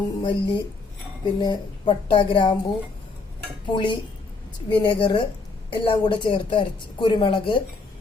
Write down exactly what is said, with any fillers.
മല്ലി, പിന്നെ പട്ട, ഗ്രാമ്പൂ, പുളി, വിനെഗർ എല്ലാം കൂടെ ചേർത്ത് അരച്ച്, കുരുമുളക്